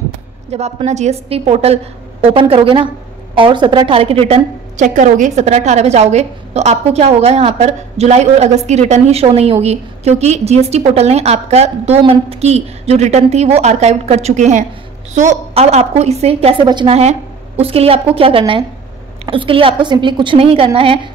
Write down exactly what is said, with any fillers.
जब आप अपना जीएसटी पोर्टल ओपन करोगे ना और सत्रह अठारह की रिटर्न चेक करोगे, सत्रह अठारह में जाओगे तो आपको क्या होगा, यहाँ पर जुलाई और अगस्त की रिटर्न ही शो नहीं होगी, क्योंकि जीएसटी पोर्टल ने आपका दो मंथ की जो रिटर्न थी वो आर्काइव कर चुके हैं। सो अब आपको इससे कैसे बचना है, उसके लिए आपको क्या करना है, उसके लिए आपको सिंपली कुछ नहीं करना है,